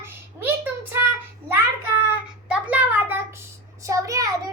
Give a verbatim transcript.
मी तुमचा लाडका तबला वादक शौर्य